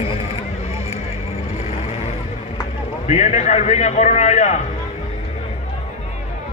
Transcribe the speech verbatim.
Viene Calvin a Coronaya.